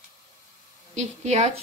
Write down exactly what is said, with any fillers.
ihtiyaç